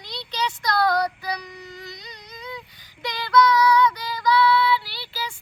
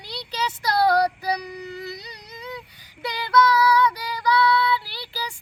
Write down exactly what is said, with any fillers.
నీకే స్తోత్రం దేవా దేవా నీకే